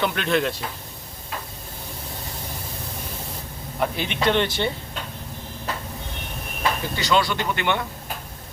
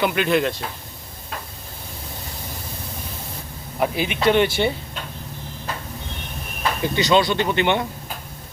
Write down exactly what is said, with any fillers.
Complete হয়ে গেছে। আর এই দিকটা রয়েছে একটি সরস্বতী প্রতিমা।